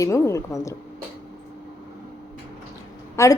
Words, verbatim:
உங்களுக்கு வந்துடும். அடுத்து